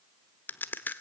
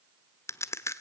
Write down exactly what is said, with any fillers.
(no speech)